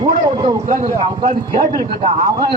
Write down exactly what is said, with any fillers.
கூட ஒருத்தர் உட்கார்ந்து உட்கார்ந்து கேட்டுக்கிட்டு இருக்கான். அவன்